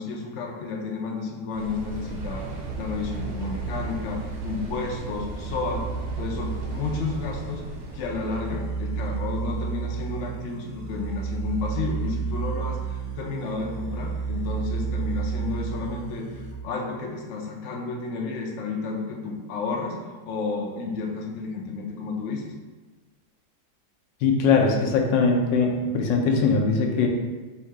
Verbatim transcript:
Si es un carro que ya tiene más de cinco años, necesita la revisión mecánica, impuestos, S O A, entonces son muchos gastos que a la larga el carro no termina siendo un activo, sino termina siendo un pasivo, y si tú no lo has terminado de comprar, entonces termina siendo solamente algo que te está sacando el dinero y está evitando que tú ahorres o inviertas inteligentemente como tú dices. Sí, claro, es que exactamente, precisamente el Señor dice que